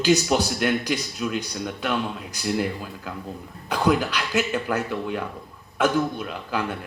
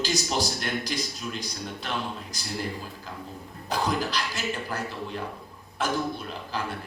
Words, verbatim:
case president test jurist in the term of exine when Kambuna. Akoida I pet apply the way out. Adu ura kanane